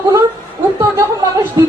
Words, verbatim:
উত্তর যখন মানুষ